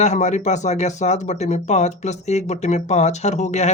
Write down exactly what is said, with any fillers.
हमारे पास आ गया सात बटे में पाँच प्लस एक बटे में पाँच हर हो गया है